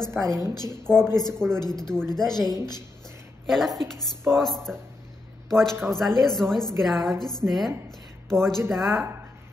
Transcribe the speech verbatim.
transparente, cobre esse colorido do olho da gente, ela fica exposta, pode causar lesões graves, né? Pode dar